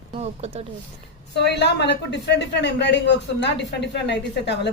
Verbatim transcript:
ఒక్కతోటి. So ఇలా మనకు different different embroidering works ఉన్న డిఫరెంట్ డిఫరెంట్ నైటీస్ అయితే అవైలబుల్